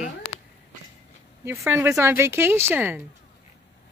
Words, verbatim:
Your friend was on vacation.